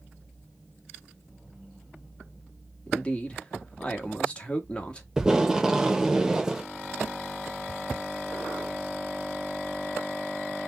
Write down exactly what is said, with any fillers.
Indeed, I almost hope not.